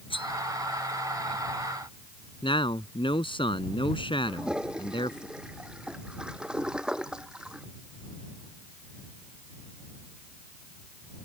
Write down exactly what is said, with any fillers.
Now, no sun, no shadow, and therefore...